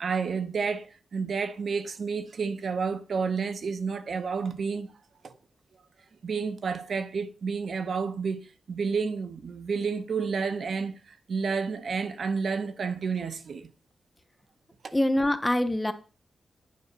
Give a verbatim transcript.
I that that makes me think about tolerance is not about being being perfect, it being about be, willing willing to learn and learn and unlearn continuously. You know, I love